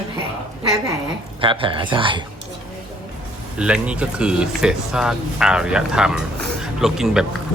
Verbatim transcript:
แผลแพ้แผลแพ้แผลใช่และนี่ก็คือเศษซากอารยธรรมเรากินแบบ